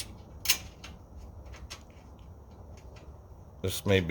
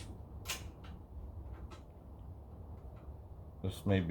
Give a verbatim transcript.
This may be